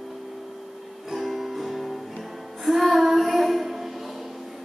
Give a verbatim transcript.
(no speech)